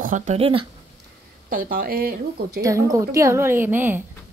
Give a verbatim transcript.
khó tới đây nào từ tao e lúc cổ chế từ cổ tiêu luôn đi mẹ